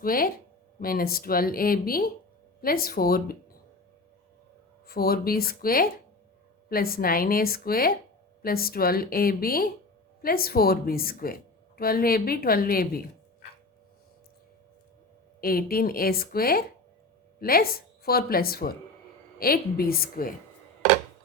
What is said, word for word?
square minus twelve A B plus four B. four B square plus nine A square plus twelve A B plus four B square. twelve A B, twelve A B. eighteen A square plus four plus four. eight B square.